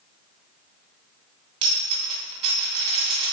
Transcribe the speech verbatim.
(no speech)